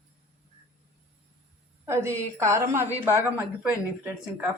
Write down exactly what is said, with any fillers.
అది కారం అవి బాగా మగ్గిపోయినాయి ఫ్రెండ్స్. ఇంకా